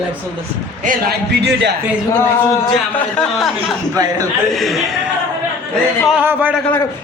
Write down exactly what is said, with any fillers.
live চলতেছে এ live ভিডিওটা ফেসবুকে লাইভ চলছে আমাদের তো ভাইরাল করে এ হ্যাঁ হ্যাঁ ভাইটা কালা